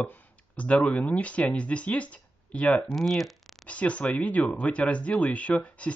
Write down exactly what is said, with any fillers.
здоровья, но не все они здесь есть. Я не все свои видео в эти разделы еще систематически